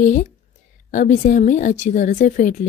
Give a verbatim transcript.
ये अब इसे हमें अच्छी तरह से फेंट ले